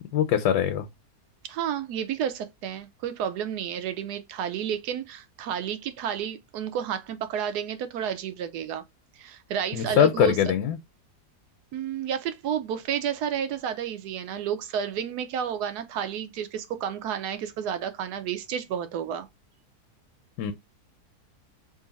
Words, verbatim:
वो कैसा रहेगा? हाँ, ये भी कर सकते हैं, कोई प्रॉब्लम नहीं है रेडीमेड थाली, लेकिन थाली की थाली उनको हाथ में पकड़ा देंगे तो थोड़ा अजीब लगेगा। राइस सर्व अलग हो करके सक देंगे। हम्म, या फिर वो बुफे जैसा रहे तो ज्यादा इजी है ना। लोग सर्विंग में क्या होगा ना, थाली जिस किसको कम खाना है किसको ज्यादा खाना, वेस्टेज बहुत होगा। हम्म।